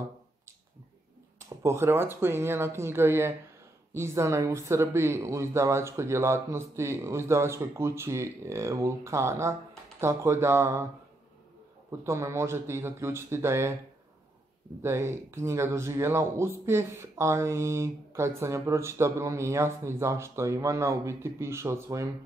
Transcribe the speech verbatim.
po hrvatskoj i njena knjiga je izdana i u Srbiji u izdavačkoj djelatnosti, u izdavačkoj kući Vulkana, tako da po tome možete i zaključiti da je da je knjiga doživjela uspjeh, a i kad sam je pročitao bilo mi je jasno i zašto. Ivana u biti piše o svojim